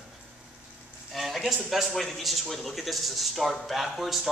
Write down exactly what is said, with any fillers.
And I guess the best way, the easiest way to look at this is to start backwards. Start